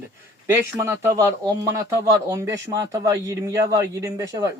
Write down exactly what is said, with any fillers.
beş manata var, on manata var, on beş manata var, yirmiye var, yirmi beşe var,